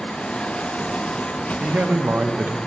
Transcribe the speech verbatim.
He had in mind that